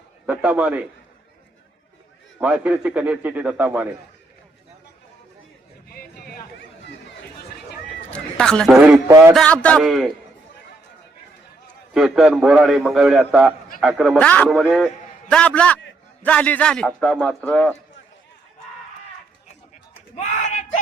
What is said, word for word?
दत्ता माने, माळशिरसचे कनेरचे दत्ता माने आणि चेतन बोराडे मंगळवेढे आता आक्रमक मध्ये दाबला झाली झाली आता मात्र